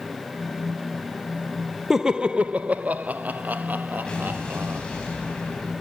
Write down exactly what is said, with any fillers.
(no speech)